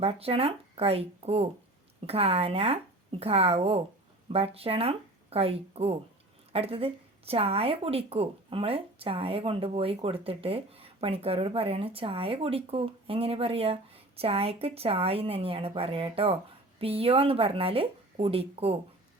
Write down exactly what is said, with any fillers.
ഭക്ഷണം കഴിക്കൂ. ഖാന ഖാവോ, ഭക്ഷണം കഴിക്കൂ. അടുത്തത് ചായ കുടിക്കൂ. നമ്മൾ ചായ കൊണ്ടുപോയി കൊടുത്തിട്ട് പണിക്കാരോട് പറയാണ് ചായ കുടിക്കൂ. എങ്ങനെ പറയാ? ചായക്ക് ചായ തന്നെയാണ് പറയാ കേട്ടോ. പിയോ എന്ന് പറഞ്ഞാൽ കുടിക്കൂ.